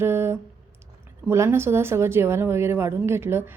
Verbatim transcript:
तर मुलांनासुद्धा सगळं जेवण वगैरे वाढून घेतलं